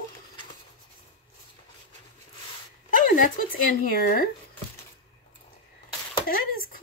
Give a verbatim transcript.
Oh, and that's what's in here. That is